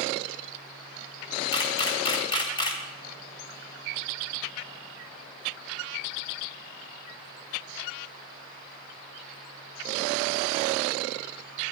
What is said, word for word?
(no speech)